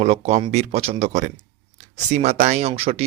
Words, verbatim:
হলো কম বীর পছন্দ করেন। সীমা তাই অংশটি